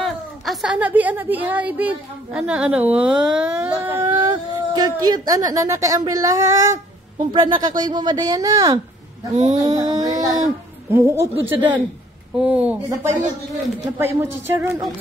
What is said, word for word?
Asa anak bi, anak bi, hai bi. Anak, anak, wah. Cute anak, nana kay umbrella ha. Kumpra na ka ko imo madayana. Hmm. Muot gud sa dan. Oh, napay mo, napay mo chicharon. Oh.